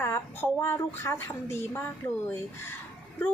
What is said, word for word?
ครับเพราะว่าลูกค้าทำดีมากเลย